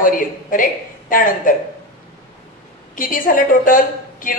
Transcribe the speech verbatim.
Correct. त्यानंतर किती झालं टोटल?